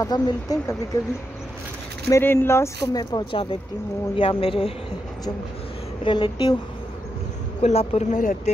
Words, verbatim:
ज़्यादा मिलते हैं कभी कभी। मेरे इन लॉज को मैं पहुंचा देती हूँ, या मेरे जो रिलेटिव कोल्हापुर में रहते